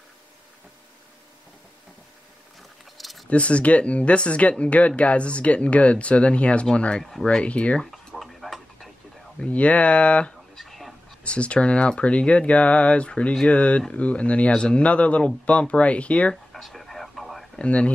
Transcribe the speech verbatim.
This is getting this is getting good, guys. This is getting good. So then he has one right right here. Yeah. This is turning out pretty good, guys. Pretty good. Ooh, and then he has another little bump right here. And then he